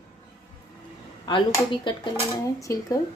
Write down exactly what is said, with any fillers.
आलू को भी कट कर लेना है छिलकर।